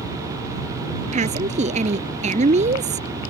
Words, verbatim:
Hasn't he any enemies?